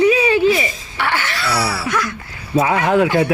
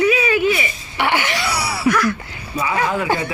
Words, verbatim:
هي هي ما هذا الكاتب